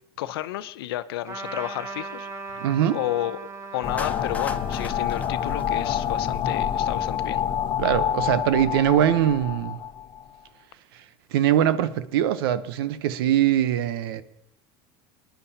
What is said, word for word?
cogernos y ya quedarnos a trabajar fijos, uh-huh. o, o nada, pero bueno, sigues teniendo el título que es bastante, está bastante bien. Claro, o sea, pero y tiene buen, tiene buena perspectiva, o sea, tú sientes que sí, eh,